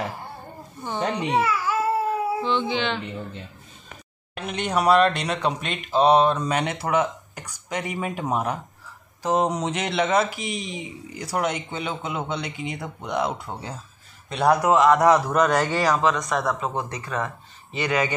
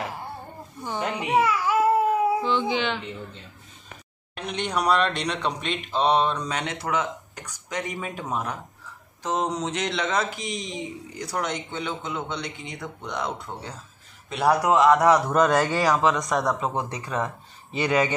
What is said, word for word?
कर ली, हो गया हो गया फाइनली हमारा डिनर कंप्लीट। और मैंने थोड़ा एक्सपेरिमेंट मारा तो मुझे लगा कि ये थोड़ा इक्वल उक्वल होगा, लेकिन ये तो पूरा आउट हो गया। फिलहाल तो आधा अधूरा रह गया। यहाँ पर शायद आप लोग को दिख रहा है, ये रह गया।